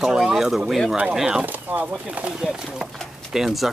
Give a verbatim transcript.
calling the other wing right now. Dan Zucker.